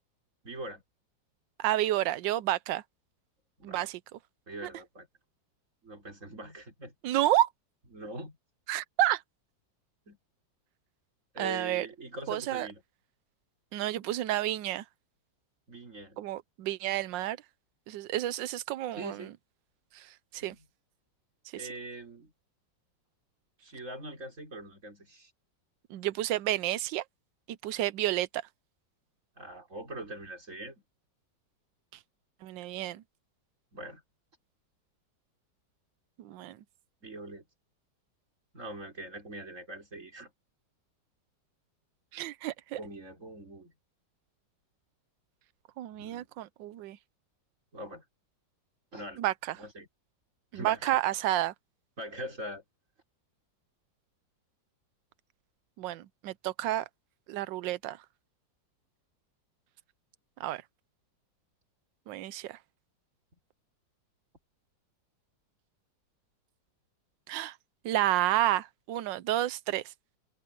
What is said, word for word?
Víbora. Ah, víbora. Yo, vaca. Vaca. Básico. Sí, verdad, vaca. No pensé en vaca. ¿No? No. A ver, Eh, ¿y cosa tu cosa. término? No, yo puse una viña. Viña. Como viña del mar. Eso es, eso es, eso es como Sí, sí. un- Sí, sí, sí. Eh, ciudad no alcancé y color no alcancé. Yo puse Venecia y puse Violeta. Ah, oh, pero terminaste bien. Terminé bien. Bueno, Bueno. Violet. No, me quedé en la comida, tenía que haber seguido. Comida con V. Comida Mm, con V. ah, bueno, bueno, vale. Vaca. Vamos a seguir. Vaca Vaca. asada. Vaca asada. Bueno, me toca la ruleta. A ver, voy a iniciar. La A. Uno, dos, tres.